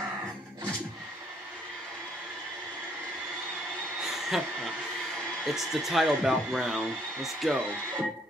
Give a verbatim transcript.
It's the title bout round. Let's go.